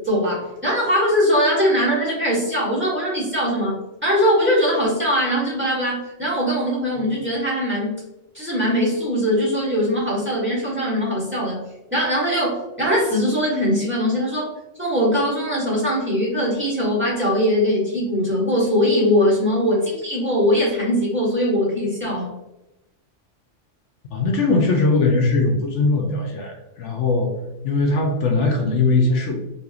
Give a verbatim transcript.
走吧。然后他划过去的时候，然后这个男的他就开始笑，我说我说你笑什么？然后说我就觉得好笑啊，然后就巴拉巴拉。然后我跟我那个朋友，我们就觉得他还蛮就是蛮没素质的，就说有什么好笑的，别人受伤有什么好笑的。然后然后他就然后他死是说了一个很奇怪的东西，他说说我高中的时候上体育课踢球，我把脚也给踢骨折过，所以我什么我经历过，我也残疾过，所以我可以笑。啊，那这种确实我感觉是一种不尊重的表现。然后，因为他本来可能因为一些事故